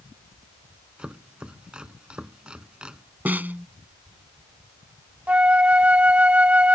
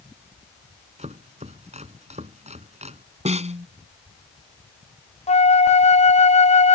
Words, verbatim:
(no speech)